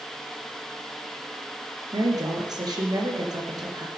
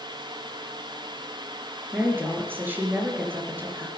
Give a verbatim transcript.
No, I don't, so she never gets up until after